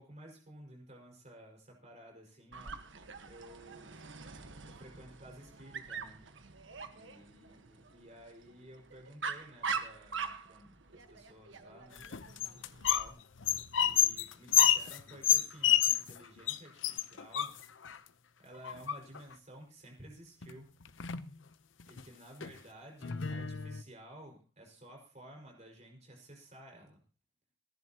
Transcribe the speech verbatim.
pouco mais fundo, então, essa, essa parada, assim, ó. Eu, eu frequento casa espírita, né? E, e aí eu perguntei, né, pra, pra as pessoas lá, né, tal, e me disseram foi que, assim, ó, que a inteligência artificial, ela é uma dimensão que sempre existiu. E que, na verdade, a artificial é só a forma da gente acessar ela.